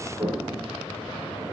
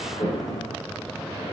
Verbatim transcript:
(no speech)